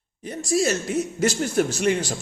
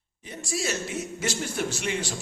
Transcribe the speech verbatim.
N C L T dismissed the miscellaneous